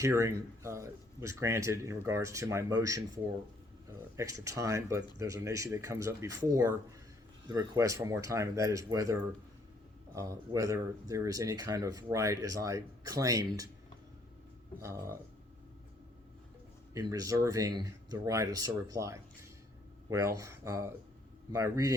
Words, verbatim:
hearing uh, was granted in regards to my motion for uh, extra time, but there's an issue that comes up before the request for more time, and that is whether uh, whether there is any kind of right, as I claimed, uh, in reserving the right of surreply. Well, uh, my reading